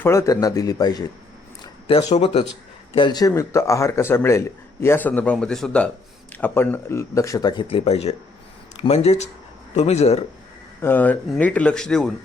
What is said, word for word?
फळं त्यांना दिली पाहिजेत. त्यासोबतच कॅल्शियमयुक्त आहार कसा मिळेल या संदर्भामध्ये सुद्धा आपण दक्षता घेतली पाहिजे. म्हणजेच तुम्ही जर नीट लक्ष देऊन